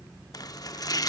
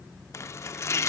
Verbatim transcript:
(no speech)